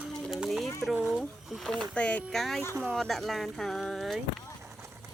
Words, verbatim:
Đầu ní pro cùng tè cái mò đã lan hơi